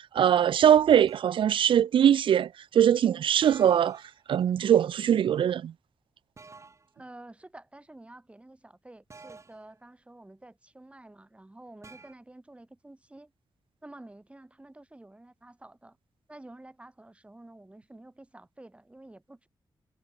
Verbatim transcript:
呃，消费好像是低些，就是挺适合，嗯，就是我们出去旅游的人。呃，是的，但是你要给那个小费。记得当时我们在清迈嘛，然后我们就在那边住了一个星期。那么每一天呢，他们都是有人来打扫的。那有人来打扫的时候呢，我们是没有给小费的，因为也不